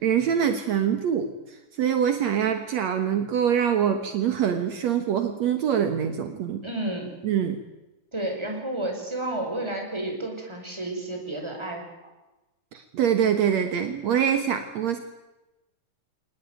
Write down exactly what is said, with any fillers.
人生的全部，所以我想要找能够让我平衡生活和工作的那种工作。嗯，嗯对。然后我希望我未来可以多尝试一些别的爱好。对对对对对，我也想，我